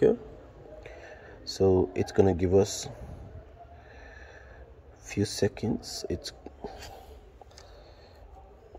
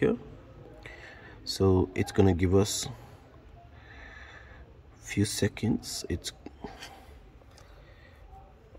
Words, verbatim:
here. So it's gonna give us a few seconds. It's